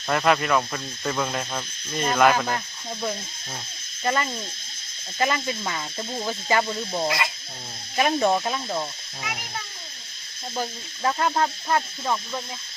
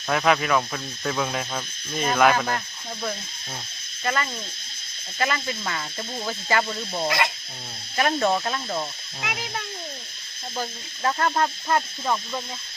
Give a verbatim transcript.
ไปพาพี่น้องเพิ่นไปเบิ่งเลยครับมีหลายปานใดมาเบิ่งกำลังกำลังเป็นหมาจะบูว่าสิจับบ่หรือบ่กำลังดอกกำลังดอกมาเบิ่งเราข้ามภาพภาพพี่น้องไปเบิ่งเนี่ย